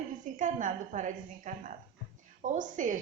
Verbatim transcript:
desencarnado para desencarnado. Ou seja,